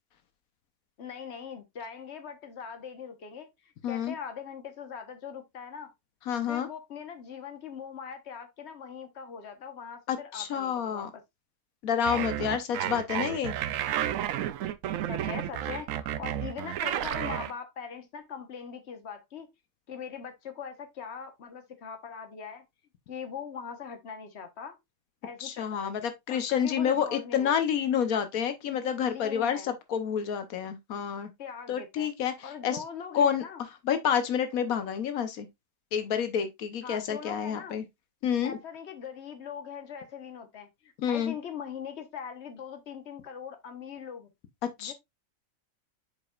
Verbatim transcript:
नहीं नहीं जाएंगे बट ज्यादा देर नहीं रुकेंगे। कहते हाँ। हैं आधे घंटे से ज्यादा जो रुकता है ना, हाँ फिर हाँ। वो अपने ना जीवन की मोह माया त्याग के ना वहीं का हो जाता है, वहां से फिर आता अच्छा। नहीं कभी वापस। डराओ मत यार, सच बात है ना ये। सच है सच है। और इवन ना कई सारे माँ बाप पेरेंट्स ना कंप्लेन भी की इस बात की कि मेरे बच्चे को ऐसा क्या मतलब सिखा पढ़ा दिया है कि वो वहां से हटना नहीं चाहता। ऐसे ही अच्छा पढ़ता हाँ, है। मतलब और कृष्ण कभी जी वो में वो रिजॉल्व नहीं इतना हुआ। लीन हो जाते हैं कि मतलब घर लीन परिवार है। सबको भूल जाते हैं। हाँ। त्याग तो देता है। ठीक है। और एस जो लोग है कौन। ना, भाई पांच मिनट में भागेंगे वहां से, एक बार ही देख के कि हाँ कैसा जो क्या लोग है है यहाँ ना, पे। हम्म। ऐसा नहीं कि गरीब लोग हैं जो ऐसे लीन होते हैं। भाई हम्म। जिनकी महीने की सैलरी दो दो तीन तीन करोड़, अमीर लोग, वो अच्छा।